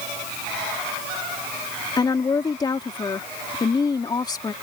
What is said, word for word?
An unworthy doubt of her, the mean offspring